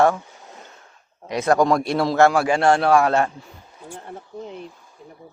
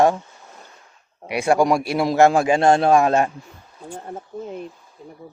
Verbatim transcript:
Kaysa kung mag-inom ka, mag ano-ano ang ala. Ang anak ko eh,